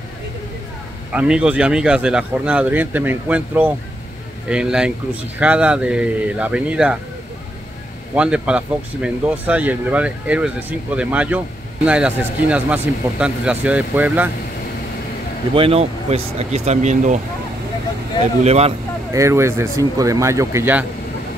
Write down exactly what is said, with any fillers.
Amigos y amigas de la Jornada de Oriente, me encuentro en la encrucijada de la avenida Juan de Palafox y Mendoza y el Boulevard Héroes del cinco de mayo, una de las esquinas más importantes de la ciudad de Puebla. Y bueno, pues aquí están viendo el Boulevard Héroes del cinco de mayo, que ya